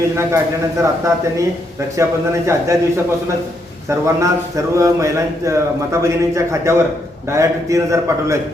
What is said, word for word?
योजना काढल्यानंतर आता त्यांनी रक्षाबंधनाच्या आदल्या दिवसापासूनच सर्वांना सर्व महिलांच्या माता भगिनींच्या खात्यावर डायरेक्ट तीन हजार पाठवले आहेत।